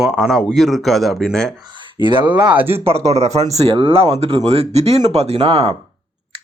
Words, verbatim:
ஆனால் உயிர் இருக்காது அப்படின்னு. இதெல்லாம் அஜித் படத்தோட ரெஃபரன்ஸ் எல்லாம் வந்துட்டு இருக்கும்போது திடீர்னு பார்த்தீங்கன்னா